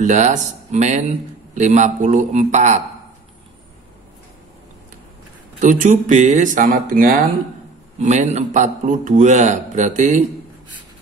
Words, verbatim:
belas min lima puluh empat. tujuh B sama dengan min empat puluh dua, berarti